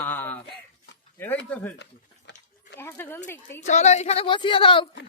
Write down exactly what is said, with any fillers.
এরাই তো ফেলছে। চলো এখানে বসিয়ে দাও।